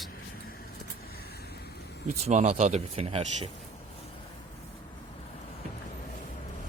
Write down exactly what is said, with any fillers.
üç manatadır bütün hər şey.